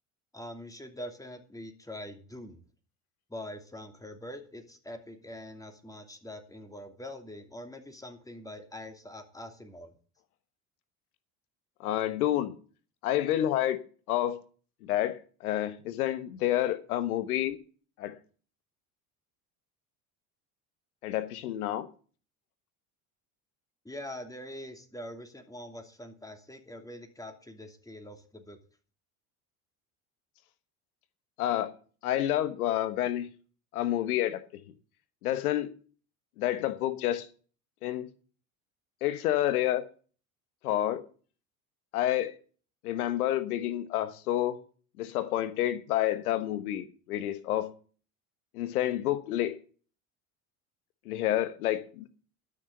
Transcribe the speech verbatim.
Um, you should definitely try Dune by Frank Herbert. It's epic and has much depth in world building, or maybe something by Isaac Asimov. Uh, Dune. I will hide of that. Uh, isn't there a movie ad adaptation now? Yeah, there is. The recent one was fantastic. It really captured the scale of the book. Uh, I love uh, when a movie adaptation doesn't that the book just in. It's a rare thought. I remember being uh, so disappointed by the movie videos of insane book li here like